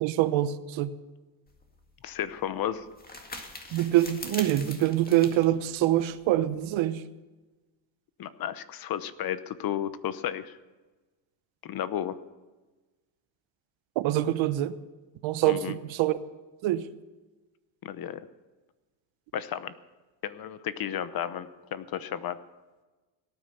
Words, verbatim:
És famoso, sim. Ser famoso? Depende, imagina, depende do que cada pessoa escolhe, desejo. Mano, acho que se fores esperto, tu, tu consegues. Na boa. Ah, mas é o que eu estou a dizer. Não sabes o que a Uhum. pessoa deseja. Mas, yeah, yeah. Mas tá, mano. Eu agora vou ter que ir jantar, mano. Já me estou a chamar.